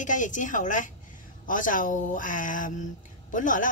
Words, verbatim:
雞翼之後咧，我就誒、呃、本來咧